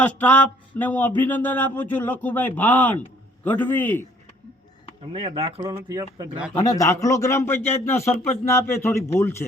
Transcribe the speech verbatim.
Staff ને હું અભિનંદન આપું છું. લખુભાઈ ભાન ગઢવી તમને દાખલો નથી આપતા અને દાખલો ગ્રામ પંચાયતના સરપંચને આપે થોડી ભૂલ છે.